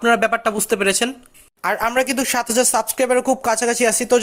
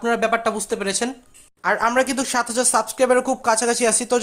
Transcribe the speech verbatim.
আপনারা ব্যাপারটা বুঝতে পেরেছেন। আর আমরা কিন্তু সাত হাজার সাবস্ক্রাইবারের খুব কাছাকাছি আছি। তো